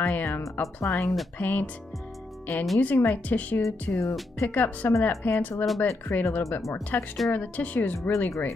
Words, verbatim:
I am applying the paint and using my tissue to pick up some of that paint a little bit, create a little bit more texture. The tissue is really great